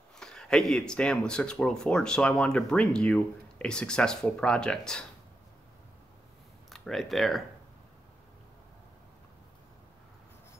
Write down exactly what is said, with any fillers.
Hey, it's Dan with Six World Forge. So I wanted to bring you a successful project right there.